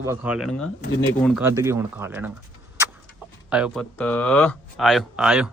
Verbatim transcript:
ਵਾ ਖਾ ਲੈਣਗਾ ਜਿੰਨੇ ਕੁ ਹੁਣ ਕੱਢ ਕੇ ਹੁਣ ਖਾ ਲੈਣਗਾ। ਆਇਓ ਪੁੱਤ ਆਇਓ ਆਇਓ